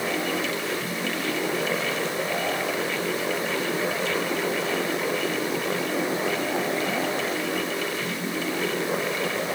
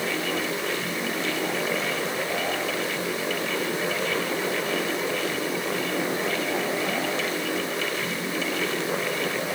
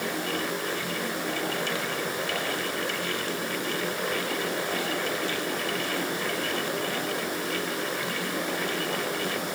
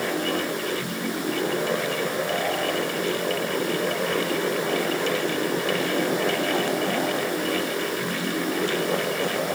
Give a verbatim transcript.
(no speech)